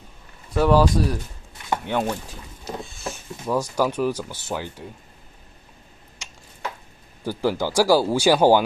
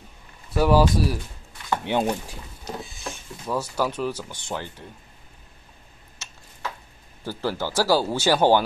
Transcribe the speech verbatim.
这不知道是怎么样问题，不知道是当初是怎么摔的，就钝到这个无线后啊。